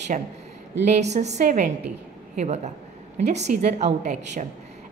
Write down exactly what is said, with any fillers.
Action लेस seventy हे बघा म्हणजे सीझर आउट ॲक्शन.